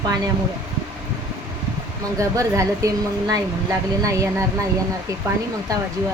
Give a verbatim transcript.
पाण्यामुळे. मग बरं झालं ते, मग नाही म्हणू लागले नाही येणार नाही येणार ते पाणी. मग तवा जीवा